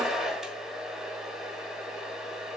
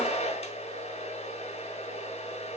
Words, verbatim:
(no speech)